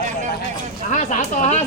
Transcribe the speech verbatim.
ห้าสามต่อห้า